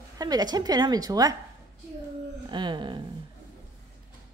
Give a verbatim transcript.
할머니가 챔피언 하면 좋아? 응.